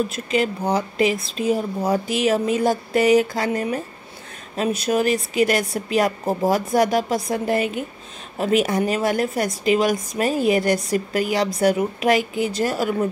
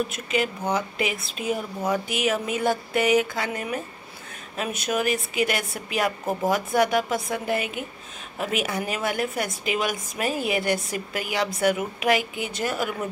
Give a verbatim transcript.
हो चुके, बहुत टेस्टी और बहुत ही यम्मी लगते हैं ये खाने में। आई एम श्योर इसकी रेसिपी आपको बहुत ज़्यादा पसंद आएगी। अभी आने वाले फेस्टिवल्स में ये रेसिपी आप ज़रूर ट्राई कीजिए और मुझे